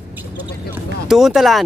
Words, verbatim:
Tuon talaan.